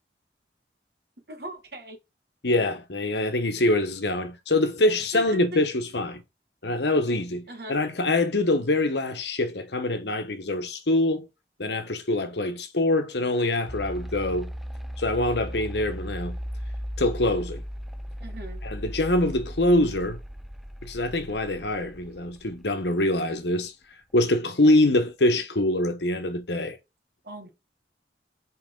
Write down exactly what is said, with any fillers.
Okay. Yeah, I I think you see where this is going. So the fish, selling the fish was fine. Uh, that was easy. Uh-huh. And I'd, co- I'd do the very last shift. I come in at night because there was school. Then after school, I played sports, and only after I would go. So I wound up being there, but now till closing. Mm-hmm. And the job of the closer, which is I think why they hired me, because I was too dumb to realize this, was to clean the fish cooler at the end of the day. Oh,